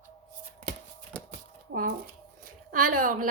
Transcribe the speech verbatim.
Wow. Alors,